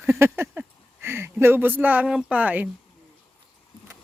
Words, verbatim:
Inaubos lang ang pain.